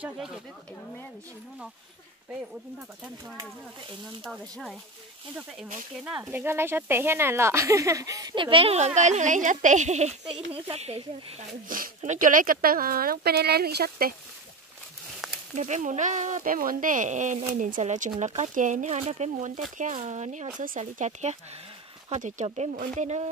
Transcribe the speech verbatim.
cho cái gì biết của em mẹ thì xin nó bây giờ tin ta có tan thôi thì nó cái em ăn tao được rồi nên cho cái em ok nè để con lấy số tệ thế này lọ để bé nó lần coi lấy số tệ lấy số tệ nó cho lấy cái tờ nó bên này lấy số tệ để bé muốn nó bé muốn để này nên giờ là chừng là có chè nếu họ bé muốn để theo nếu họ số xử lý chặt theo họ thì cho bé muốn để nó